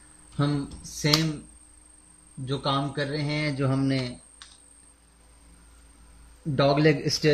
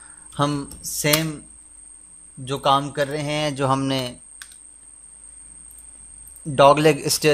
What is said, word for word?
हम सेम जो काम कर रहे हैं, जो हमने डॉग लेग स्टेयर